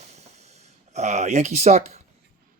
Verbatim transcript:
Uh, Yankees suck.